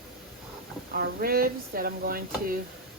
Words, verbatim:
our ribs that I'm going to